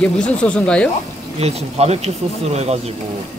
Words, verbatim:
이게 무슨 소스인가요? 이게 지금 바베큐 소스로 해가지고